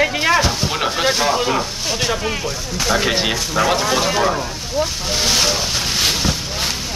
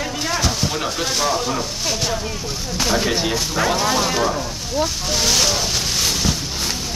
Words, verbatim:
Bueno, cosa fa? Bueno. Ok, sì, la volta posso fare.